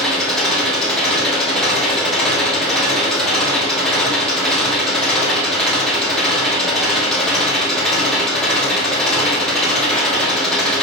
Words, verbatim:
(no speech)